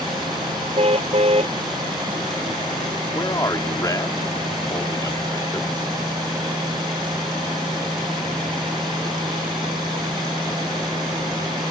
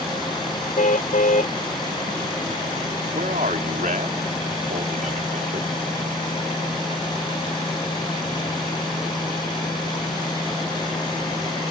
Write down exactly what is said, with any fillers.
Where are you, Red? Holding up the